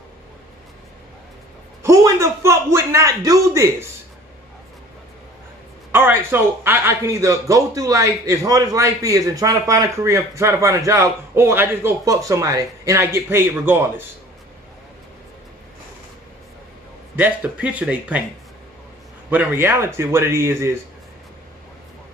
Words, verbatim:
Who in the fuck would not do this? All right, so I, I can either go through life as hard as life is and trying to find a career, trying to find a job, or I just go fuck somebody and I get paid regardless. That's the picture they paint. But in reality, what it is is